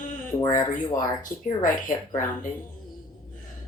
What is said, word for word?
Wherever you are, keep your right hip grounding.